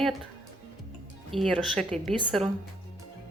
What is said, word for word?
і розшитий бісером.